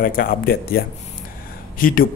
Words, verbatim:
mereka update ya. Hidup